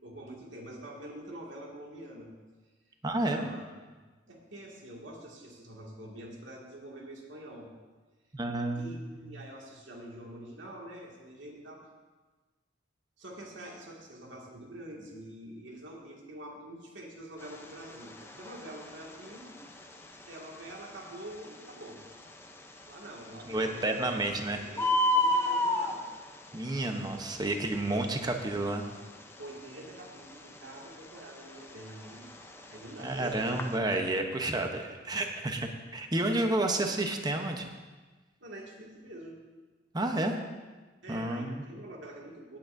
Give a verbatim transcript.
Opa, muito tempo, mas eu tava vendo muita novela colombiana. Ah, é? É porque, assim, eu gosto de assistir essas novelas colombianas para desenvolver meu espanhol. Ah, E, e aí eu assisto já no idioma original, né? Sem legenda e tal. Só que, essa, só que assim, as novelas são muito grandes e eles não eles têm um hábito muito diferente das novelas do Brasil. Porque a novela no Brasil, é a novela, acabou, acabou. Lá não, lá tem eternamente, né? oitenta, oitenta temporadas. Minha nossa, e aquele monte de capítulo lá. oitenta capítulos em cada temporada que você tem. É muita coisa. Caramba, aí é puxada. E onde você assiste? Tem onde? Na Netflix mesmo. Ah, é? É, tem, Hum. tem uma novela que é muito boa.